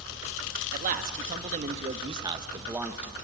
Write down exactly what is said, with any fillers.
At last, he tumbled him into a goose house that belonged to